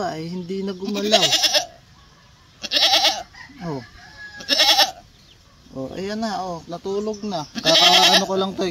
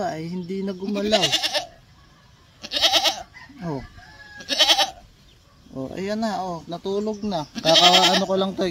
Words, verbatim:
Ay, hindi na gumalaw. Oh. Oh, ayan na, oh, natulog na. Kaka ano ko lang to.